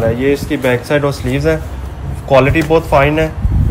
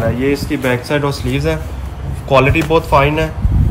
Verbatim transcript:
ये इसकी back side और स्लीव्स है, क्वालिटी बहुत फाइन है।